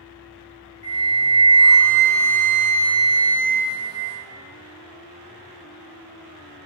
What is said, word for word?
(no speech)